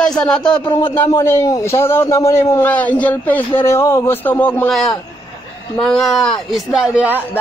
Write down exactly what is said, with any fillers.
Sa nato promote namo ning shout out namo ning mga angel face pero oh, gusto mo mga mga isda diya.